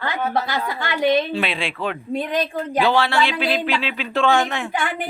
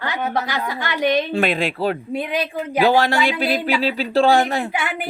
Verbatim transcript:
At baka sakaling may record. May record yan. Gawa nang ipinipinturahan na eh.